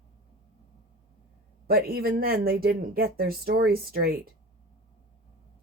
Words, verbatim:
But even then, they didn't get their story straight.